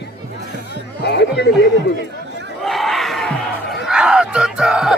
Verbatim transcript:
ఆటలను ఏముంటుంది